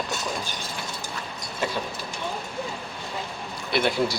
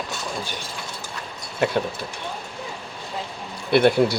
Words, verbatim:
এই যে দেখা করতে এই দেখেন